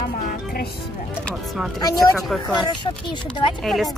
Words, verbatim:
Мама, красиво. Вот, смотрите, они какой класс. Они очень хорошо пишут. Давайте Элис